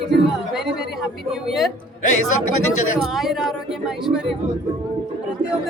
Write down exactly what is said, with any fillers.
Very very happy new year. ఆయుర ఆరోగ్యం ఐశ్వర్యం ప్రతి ఒక్క